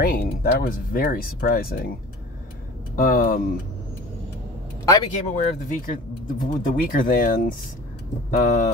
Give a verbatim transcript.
rain. That was very surprising. Um, I became aware of the weaker, the, the weaker thans. Uh,